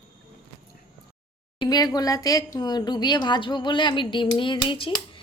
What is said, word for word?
ডিমের গোলাতে ডুবিয়ে ভাজবো বলে আমি ডিম নিয়ে দিয়েছি।